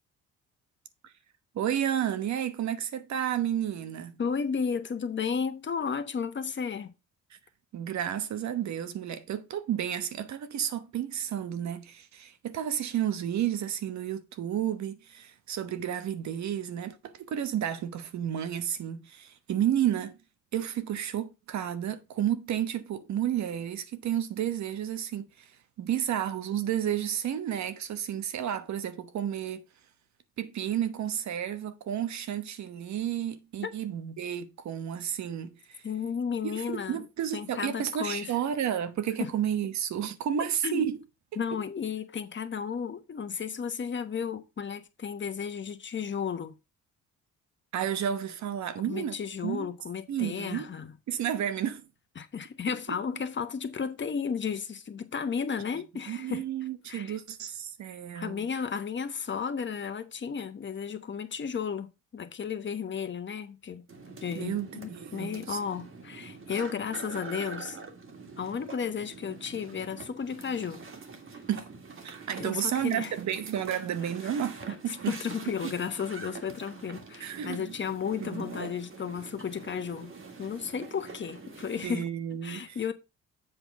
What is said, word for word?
Oi, Ana, e aí, como é que você tá, menina? Oi, Bia, tudo bem? Tô ótima, e você? Graças a Deus, mulher. Eu tô bem, assim. Eu tava aqui só pensando, né? Eu tava assistindo uns vídeos, assim, no YouTube sobre gravidez, né? Porque eu tenho curiosidade, nunca fui mãe, assim. E, menina, eu fico chocada como tem, tipo, mulheres que têm os desejos, assim, bizarros, uns desejos sem nexo, assim, sei lá, por exemplo, comer pepino e conserva com chantilly e bacon, assim. Sim, E eu fico, meu menina, Deus do tem céu. E a cada pessoa coisa. chora porque quer comer isso. Como assim? Não, e tem cada um. Eu não sei se você já viu mulher que tem desejo de tijolo. Ah, eu já ouvi falar. Comer Menina, como tijolo, comer assim? terra. Isso não é verme, não. Eu falo que é falta de proteína, de vitamina, né? Gente do A céu. minha, a minha sogra, ela tinha desejo de comer tijolo, daquele vermelho, né? De, de Meu comer. Deus. Ó, eu, graças a Deus, o único desejo que eu tive era suco de caju. Ah, então Eu só você é uma queria. grávida bem, foi uma grávida bem normal. Foi tranquilo, graças a Deus foi tranquilo. Mas eu tinha muita vontade de tomar suco de caju. Não sei por quê. Foi. Sim. E eu